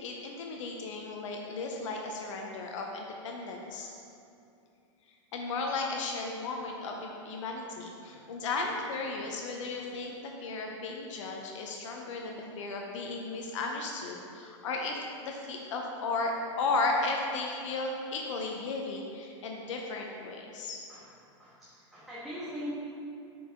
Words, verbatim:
it intimidating, li- less like a surrender of independence, and more like a shared moment of hum- humanity. And I'm curious whether you think the fear of being judged is stronger than the fear of being misunderstood, or if the fe- of or or if they feel equally heavy in different ways. I really think